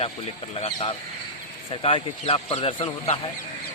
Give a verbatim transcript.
को लेकर लगातार सरकार के खिलाफ प्रदर्शन होता है।